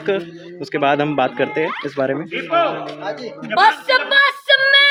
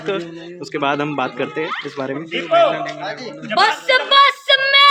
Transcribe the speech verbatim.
तो उसके बाद हम बात करते हैं इस बारे में। बस बस